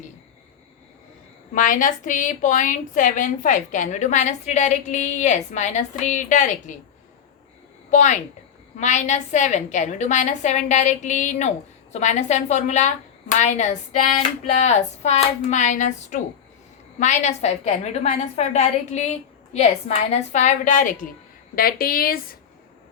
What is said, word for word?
minus three point seven five. Can we do minus three directly? Yes, minus three directly. Point minus seven. Can we do minus seven directly? No. So minus seven formula, minus ten plus five minus two. Minus five. Can we do minus five directly? Yes, minus five directly. That is